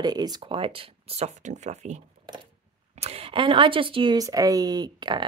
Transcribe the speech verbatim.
but it is quite soft and fluffy. And I just use a uh,